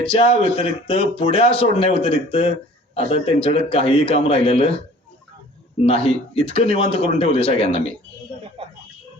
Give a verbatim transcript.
त्याच्या व्यतिरिक्त पुढ्या सोडण्या व्यतिरिक्त आता त्यांच्याकडे काहीही काम राहिलेलं नाही. इतकं निवांत करून ठेवले सगळ्यांना मी.